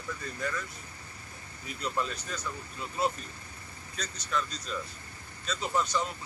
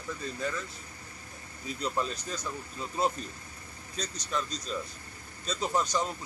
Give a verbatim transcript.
πέντε ημέρες οι βιοπαλαιστές, τα κτηνοτρόφοι και της καρδίτσας και των φαρσάλων που